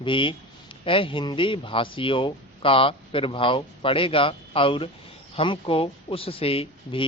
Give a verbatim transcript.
भी हिंदी भाषियों का प्रभाव पड़ेगा और हमको उससे भी